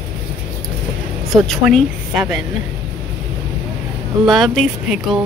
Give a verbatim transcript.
So twenty-seven. Love these pickles.